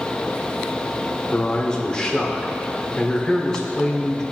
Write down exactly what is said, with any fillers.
Her eyes were shut, and her hair was plainly